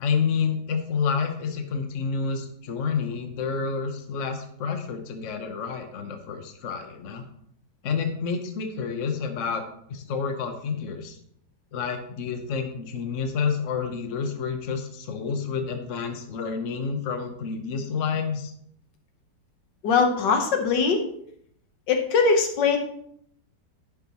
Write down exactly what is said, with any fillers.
I mean, if life is a continuous journey, there's less pressure to get it right on the first try, you know? And it makes me curious about historical figures. Like, do you think geniuses or leaders were just souls with advanced learning from previous lives? Well, possibly. It could explain